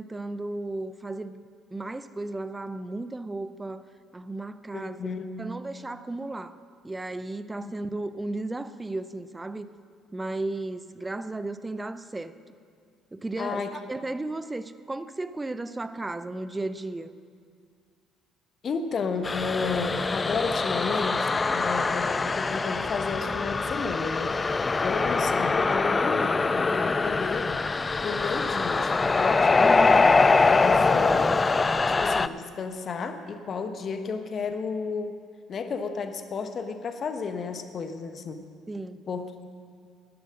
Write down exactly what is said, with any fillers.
tentando fazer mais coisas, lavar muita roupa, arrumar a casa, pra não Uhum. deixar acumular. E aí tá sendo um desafio, assim, sabe? Mas graças a Deus tem dado certo. Eu queria Ai, saber até de você, tipo, como que você cuida da sua casa no dia a dia? então, eh, agora ultimamente, eh, eu tô tentando fazer aos finais de semana, né? Ano passado eu não eu não parei por dois dias, tipo, qual dia que eu posso, tipo assim, descansar e qual dia que eu quero, né, que eu vou estar disposta ali para fazer, né, as coisas assim. Sim.